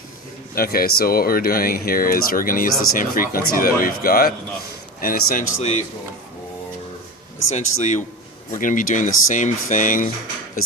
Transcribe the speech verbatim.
Okay, so what we're doing here is we're going to use the same frequency that we've got, and essentially, essentially we're going to be doing the same thing as